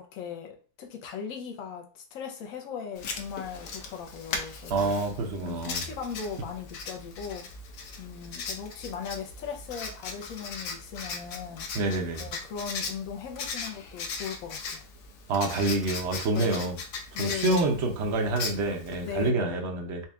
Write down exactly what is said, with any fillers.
이렇게 특히 달리기가 스트레스 해소에 정말 좋더라고요. 아, 그러시구나. 성취감도 많이 느껴지고 음, 그래서 혹시 만약에 스트레스 받으시는 일 있으면은 네네네. 어, 그런 운동 해보시는 것도 좋을 것 같아요. 아, 달리기요? 아, 좋네요. 네. 저는 네. 수영은 좀 간간히 하는데 네, 네. 달리기는 안 해봤는데